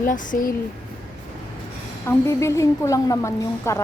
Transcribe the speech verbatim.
La sale. Ang bibilhin ko lang naman yung karami.